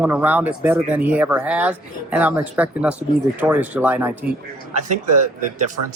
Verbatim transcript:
around it better than he ever has, and I'm expecting us to be victorious July nineteenth. I think the, the difference